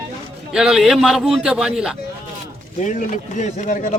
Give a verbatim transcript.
ఏం మరపు ఉంటే పనిలా నీళ్లు లిఫ్ట్ చేసేదానికన్నా